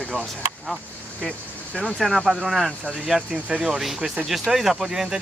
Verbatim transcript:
cose, no? Che se non c'è una padronanza degli arti inferiori in queste gestualità può diventare